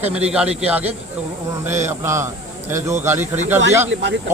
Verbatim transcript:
मेरी गाड़ी के आगे उन्होंने अपना जो गाड़ी खड़ी कर दिया